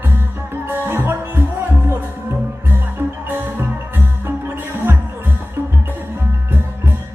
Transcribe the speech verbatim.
มีคนนี้อ้วนสุด